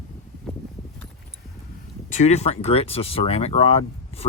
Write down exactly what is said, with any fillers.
two different grits of ceramic rod.